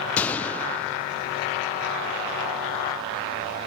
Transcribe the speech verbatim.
(no speech)